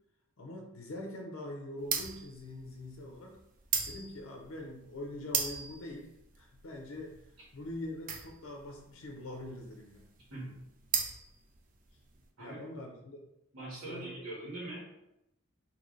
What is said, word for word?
Ama dizerken dahi yorulduğum için zihin, zihinsel olarak dedim ki abi ben oynayacağım oyun bu değil. Bence bunun yerine çok daha basit bir şey bulabiliriz dedim. Yani. Yani onun hakkında... Maçlara da gidiyordun değil mi?